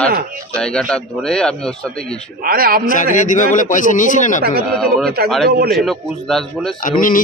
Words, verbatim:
আর জায়গাটা ধরে আমি ওর সাথে গিয়েছিলাম। আরে আপনার চাকরি দিবে বলে পয়সা নিয়েছিলেন আপনারা? আরেকজন ছিল কুশ দাস বলে, আপনি